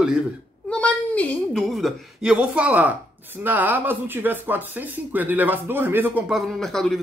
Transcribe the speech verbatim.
livre. Não há nem dúvida. E eu vou falar, se na Amazon tivesse quatrocentos e cinquenta e levasse dois meses, eu comprava no Mercado Livre